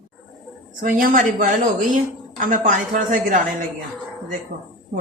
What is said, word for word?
सवैयाँ हमारी बॉयल हो गई हैं। अब मैं पानी थोड़ा सा गिराने लगी हूँ। देखो